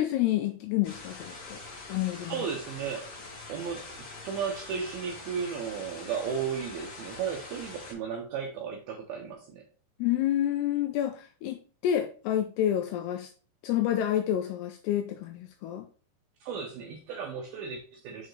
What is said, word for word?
一緒に行くんですか、それって。そうですね。友達と一緒に行くのが多いですね。ただ一人でも何回かは行ったことありますね。うーん、じゃあ行って相手を探し、その場で相手を探してって感じですか？そうですね。行ったらもう一人で来てる人